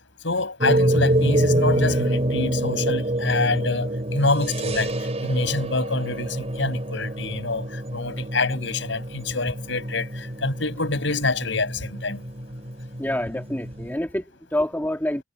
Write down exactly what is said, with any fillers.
So I think so. Like peace is not just military; it's social and uh, economics too. Like nation work on reducing inequality, you know, promoting education and ensuring fair trade. Conflict could decrease naturally at the same time. Yeah, definitely. And if we talk about like